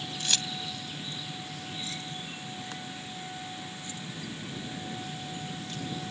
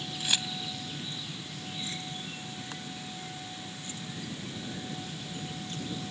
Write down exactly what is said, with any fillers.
(no speech)